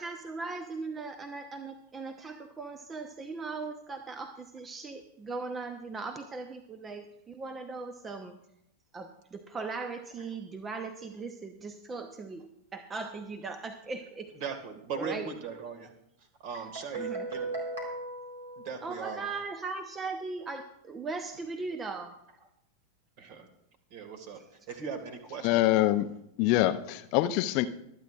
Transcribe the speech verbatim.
Cancer rising in a, in a, in a, in a Capricorn sun, so you know I always got that opposite shit going on. You know, I'll be telling people, like, if you want to know some uh, the polarity, duality, listen, just talk to me. How did you know? Definitely, but real right? quick, Jack, oh yeah, um, Shaggy, yeah, definitely. Oh my um, God, hi Shaggy. I, where's Scooby-Doo though? Yeah, what's up? If you have any questions, um, yeah, I was just thinking.